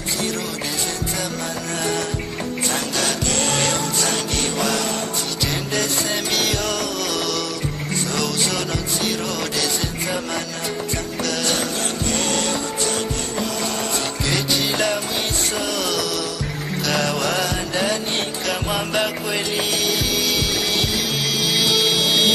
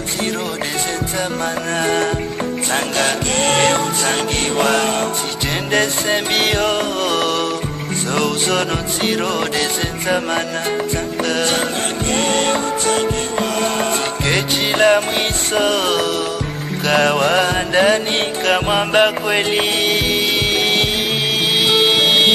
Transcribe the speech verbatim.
Kawandani kamwamba kweli.